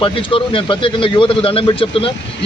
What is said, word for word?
పట్టించుకోరు. నేను ప్రత్యేకంగా యువతకు దండం పెట్టి చెప్తున్నా.